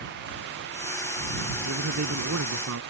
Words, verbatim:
Where have they been ordered from?